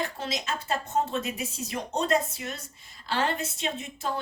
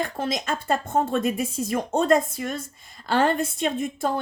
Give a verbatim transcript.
qu'on est apte à prendre des décisions audacieuses, à investir du temps